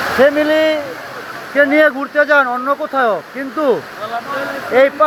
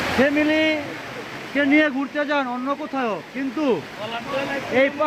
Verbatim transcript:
ফ্যামিলিকে নিয়ে ঘুরতে যান অন্য কোথাও, কিন্তু এই